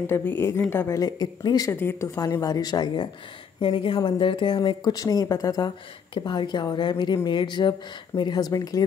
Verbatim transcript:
अभी एक घंटा पहले इतनी शदीद तूफ़ानी बारिश आई है, यानी कि हम अंदर थे, हमें कुछ नहीं पता था कि बाहर क्या हो रहा है। मेरी मेड जब मेरे हस्बैंड के लिए